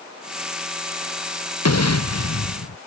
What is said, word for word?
(no speech)